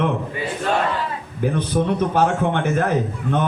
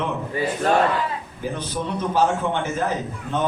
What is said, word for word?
બેનો સોનું તો પારખવા માટે જાય ન